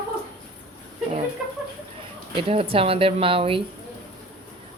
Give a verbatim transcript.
এটা হচ্ছে আমাদের মা, ওই